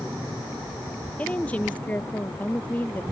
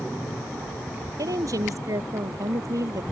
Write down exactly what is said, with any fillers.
It enjoys careful comedy with